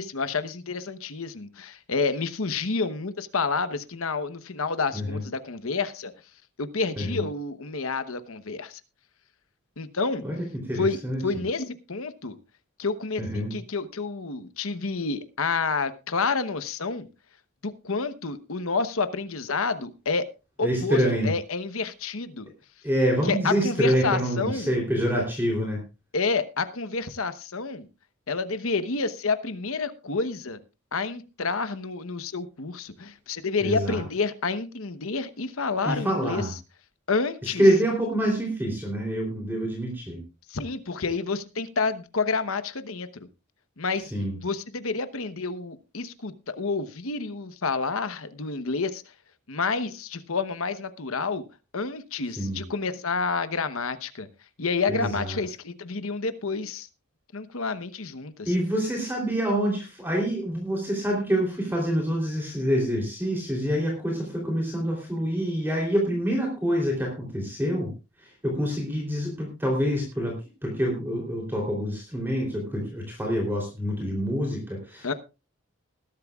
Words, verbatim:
eu achava isso interessantíssimo. É, me fugiam muitas palavras que na, no final das uhum. contas da conversa, eu perdia uhum. o, o meado da conversa. Então, foi, foi nesse ponto que eu comecei, uhum. que, que, eu, que eu tive a clara noção do quanto o nosso aprendizado é oposto, é, é, é invertido. É, vamos que dizer a conversação, não sei, pejorativo, né? É, a conversação, ela deveria ser a primeira coisa a entrar no, no seu curso. Você deveria Exato. aprender a entender e falar e falar. inglês. Antes... Escrever é um pouco mais difícil, né? Eu devo admitir. Sim, porque aí você tem que estar com a gramática dentro. Mas Sim. você deveria aprender o, escutar, o ouvir e o falar do inglês mais de forma mais natural antes Sim. de começar a gramática. E aí a Exato. gramática e a escrita viriam depois tranquilamente juntas. E você sabia onde... Aí você sabe que eu fui fazendo todos esses exercícios e aí a coisa foi começando a fluir. E aí a primeira coisa que aconteceu, eu consegui, talvez por, porque eu, eu, eu toco alguns instrumentos, eu te falei, eu gosto muito de música. Hã?